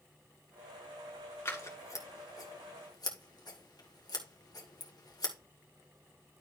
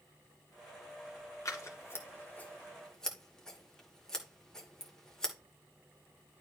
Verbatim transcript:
(no speech)